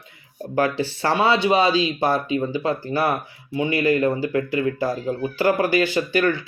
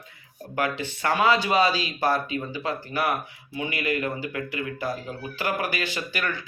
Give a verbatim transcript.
But Samajwadi party வந்து பார்த்தீங்கன்னா முன்னிலையில் வந்து பெற்று விட்டார்கள். உத்தரப்பிரதேசத்தில்